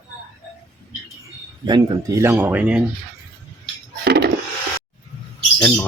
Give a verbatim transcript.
Yan, konti lang, okay na yan. Yan mga